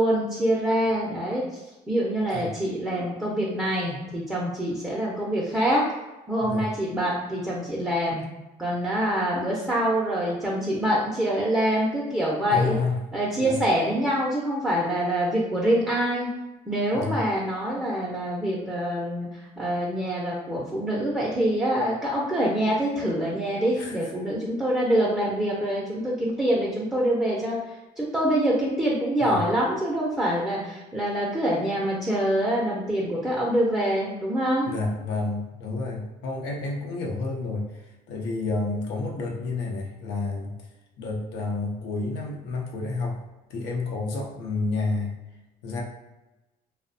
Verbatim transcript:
Luôn chia ra, đấy. Ví dụ như là Ừm. chị làm công việc này thì chồng chị sẽ làm công việc khác, hôm nay Ừm. chị bận thì chồng chị làm, còn á bữa sau rồi chồng chị bận chị lại làm, cứ kiểu vậy. À, Ờ, chia dạ. sẻ với nhau chứ không phải là là việc của riêng ai. Nếu Dạ. mà nói là là việc, ờ, ờ, nhà là của phụ nữ, vậy thì á các ông cứ ở nhà đi, thử ở nhà đi, để phụ nữ chúng tôi ra đường làm việc rồi chúng tôi kiếm tiền để chúng tôi đưa về cho chúng tôi bây giờ kiếm tiền cũng giỏi Dạ. lắm chứ đâu phải là là là cứ ở nhà mà chờ á đồng tiền của các ông đưa về, đúng không? Dạ, vâng, đúng rồi. Không, em em cũng hiểu hơn rồi. Tại vì, ờm, có một đợt như này này, là đợt, ờ, cuối năm năm cuối đại học thì em có dọn nhà ra